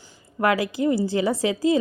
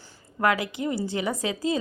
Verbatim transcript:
வடைக்கு இஞ்சியெல்லாம் சேர்த்து